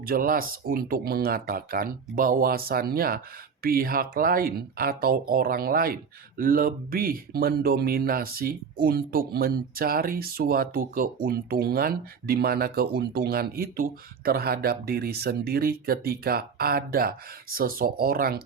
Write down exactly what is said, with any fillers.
jelas untuk mengatakan bahwasannya pihak lain atau orang lain lebih mendominasi untuk mencari suatu keuntungan, di mana keuntungan itu terhadap diri sendiri ketika ada seseorang